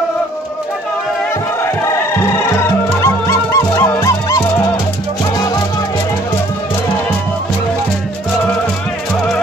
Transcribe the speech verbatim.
(no speech)